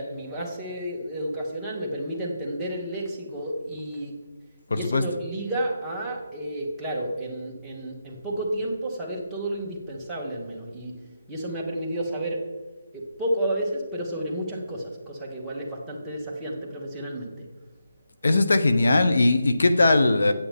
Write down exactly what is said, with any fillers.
Mi base educacional me permite entender el léxico y, y eso me obliga a, eh, claro, en, en, en poco tiempo saber todo lo indispensable al menos. Y, y eso me ha permitido saber eh, poco a veces, pero sobre muchas cosas, cosa que igual es bastante desafiante profesionalmente. Eso está genial. ¿Y, y qué tal?